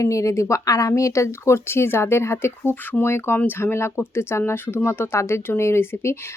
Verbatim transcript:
নেড়ে দেব। আর আমি এটা করছি যাদের হাতে খুব সময় কম, ঝামেলা করতে চান না, শুধুমাত্র তাদের জন্য এই রেসিপি।